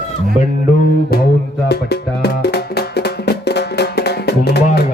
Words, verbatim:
बंडू भाऊंचा पट्टा कुंभार